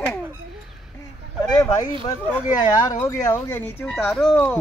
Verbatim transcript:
अरे भाई बस हो गया यार, हो गया हो गया, नीचे उतारो।